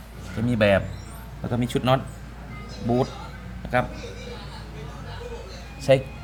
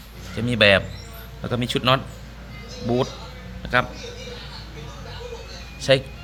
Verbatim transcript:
จะมีแบบแล้วก็มีชุดน็อตบูทนะครับใช้